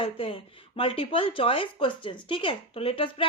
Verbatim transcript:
कहते हैं multiple choice questions. ठीक है, तो लेट अस